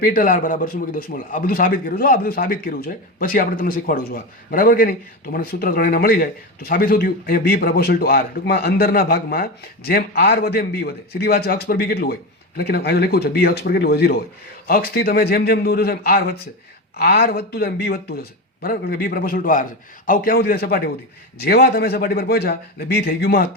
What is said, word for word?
Petal R બરાબર શું મૂકી દો સ્મોલ. આ બધું સાબિત કર્યું છે, આ બધું સાબિત કર્યું છે, પછી આપણે તમને શીખવાડું છું આ, બરાબર કે નહીં? તો મને સૂત્ર ત્રણેયના મળી જાય તો સાબિત શું થયું? અહીંયા બી પ્રપોર્શનલ ટુ આર, ટૂંકમાં અંદરના ભાગમાં જેમ આર વધે એમ બી વધે. સીધી વાત છે, અક્ષ પર બી કેટલું હોય લખીને અહીં લખ્યું છે, બી અક્ષ પર કેટલું હોય? ઝીરો હોય. અક્ષથી તમે જેમ જેમ દૂર જશો એમ આર વધશે, આર વધતું જાય એમ બી વધતું જશે, બરાબર? કારણ કે બી પ્રપોર્શનલ ટુ આર છે. આવું ક્યાં સુધી? સપાટી સુધી. જેવા તમે સપાટી પર પહોંચ્યા એટલે બી થઈ ગયું મહત્તમ.